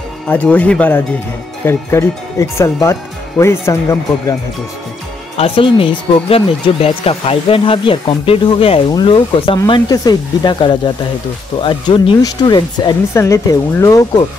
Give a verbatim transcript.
आज वही बारह दिन है, करीब करीब एक साल बाद वही संगम प्रोग्राम है दोस्तों। असल में इस प्रोग्राम में जो बैच का five and half year complete हो गया है उन लोगों को सम्मान के सहित विदा करा जाता है दोस्तों। आज जो न्यू स्टूडेंट्स एडमिशन लेते हैं उन लोगों को